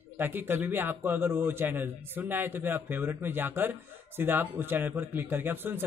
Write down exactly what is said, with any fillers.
ताकि कभी भी आपको अगर वो चैनल सुनना है तो फिर आप फेवरेट में जाकर सीधा आप उस चैनल पर क्लिक करके आप सुन सकते